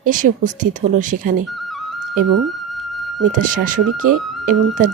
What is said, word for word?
এসে উপস্থিত হলো সেখানে এবং মিতার শাশুড়িকে এবং তার